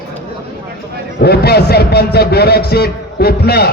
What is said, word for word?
उपसरपंच गोरक्षेठ उपना